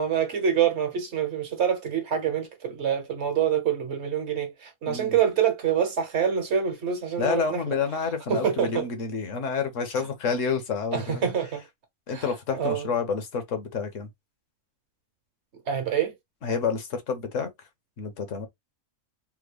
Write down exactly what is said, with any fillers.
ما أكيد إيجار، ما فيش م مش هتعرف تجيب حاجة مِلك في ال في الموضوع ده كلّه بالمليون جنيه، أنا عشان إمم. كده قُلت لك وسّع خيالنا شوية بالفلوس عشان لا، لا، نعرف هم ب نحلم. أنا عارف أنا قُلت مليون جنيه ليه، أنا عارف مش لازم خيالي يوسع أوي فاهم، أنت لو فتحت آه. مشروع هيبقى الstartup بتاعك كام؟ هيبقى إيه؟ هيبقى الstartup بتاعك اللي أنت هتعمله؟